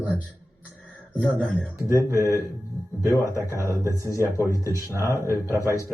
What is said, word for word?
Zadania. Gdyby była taka decyzja polityczna Prawa i Sprawiedliwości,